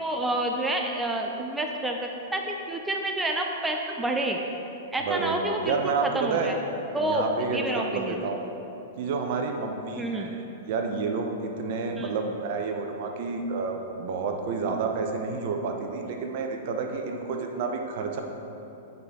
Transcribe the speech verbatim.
अ, जो है अ, इन्वेस्ट कर सकते हैं ताकि फ्यूचर में जो है ना वो पैसा बढ़े। ऐसा ना हो बढ़े। कि वो यार बिल्कुल मैं आपको खत्म हो पता है, जाए। यहाँ पे तो एक ये मेरा एग्जांपल ओपिनियन देता है। हूँ कि जो हमारी मम्मी हुँ, है, हुँ। यार ये लोग इतने, हुँ, मतलब मैं ये बोलूंगा कि अ, बहुत कोई ज्यादा पैसे नहीं जोड़ पाती थी, लेकिन मैं ये देखता था कि इनको जितना भी खर्चा